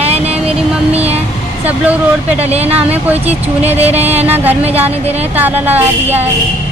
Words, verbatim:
बहन है, मेरी मम्मी है, सब लोग रोड पे डले हैं, ना हमें कोई चीज़ छूने दे रहे हैं, ना घर में जाने दे रहे हैं, ताला लगा दिया है।